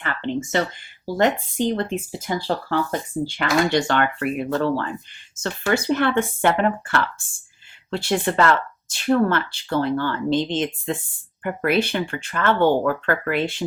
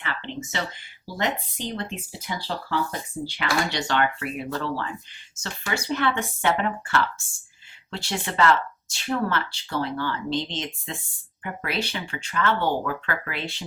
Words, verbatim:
happening. So let's see what these potential conflicts and challenges are for your little one. So first we have the Seven of Cups, which is about too much going on. Maybe it's this preparation for travel or preparation